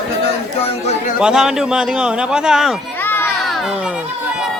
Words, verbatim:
Bỏ thang ăn được mà tiếng ơi, nào bỏ thang. Ừ.